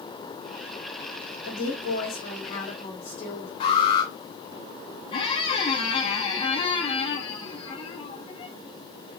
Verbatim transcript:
A deep voice rang out upon the still.